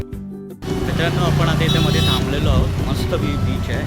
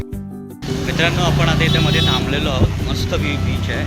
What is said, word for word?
मित्रांनो, आपण आता इथे मध्ये थांबलेलो आहोत. मस्त बी बीच आहे.